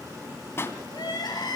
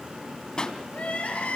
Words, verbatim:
(no speech)